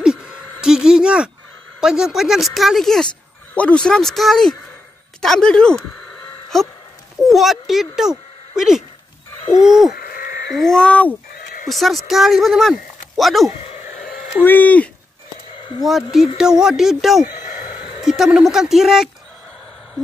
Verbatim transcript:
Giginya panjang-panjang sekali guys. Waduh, seram sekali. Kita ambil dulu. Hup. Wadidaw. Widih. Uh. Wow. Besar sekali teman-teman. Waduh. Wih. Wadidaw, wadidaw. Kita menemukan T-Rex.